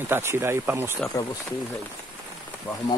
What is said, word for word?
Vou tentar tirar aí pra mostrar pra vocês aí. Vou arrumar um